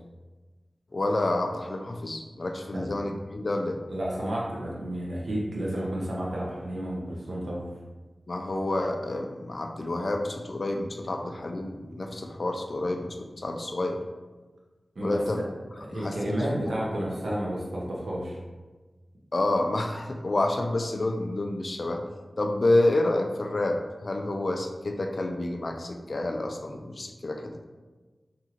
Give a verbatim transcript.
ولا عبد الحليم حافظ؟ مالكش في الزمن الجميل ده ولا ايه؟ لا سمعت، يعني اكيد لازم اكون سمعت عبد الحليم وام كلثوم طبعا. ما هو آه، عبد الوهاب صوته قريب من صوت عبد الحليم، نفس الحوار صوته قريب من صوت سعد الصغير. ولا بس انت الكلمات حسيته؟ بتاعته نفسها ما بستلطفهاش. اه ما هو عشان بس لون لون بالشبه. طب آه، ايه رأيك في الراب؟ هل هو سكتك؟ هل بيجي معاك سكة؟ هل اصلا مش سكتك؟